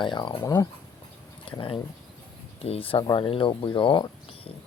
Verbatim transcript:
ရအောင်ပေါ့နော်ခဏဒီစကွာလေးလုပ်ပြီးတော့ဒီ